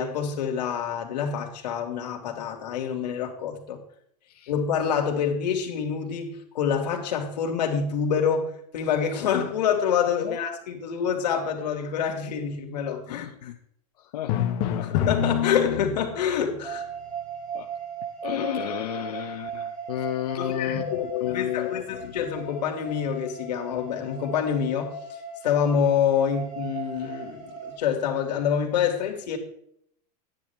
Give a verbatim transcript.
al posto della della faccia una patata e io non me ne ero accorto. E ho parlato per dieci minuti con la faccia a forma di tubero prima che qualcuno ha trovato mi ha scritto su WhatsApp e ha trovato il coraggio di dirmelo. Questa, questo è successo a un compagno mio che si chiama, vabbè, un compagno mio, stavamo in, mm, cioè stavamo, andavamo in palestra insieme